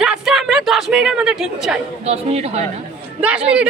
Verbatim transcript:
রাস্তা আমরা দশ মিনিটের মধ্যে ঠিক চাই। দশ মিনিট হয় না, দশ মিনিট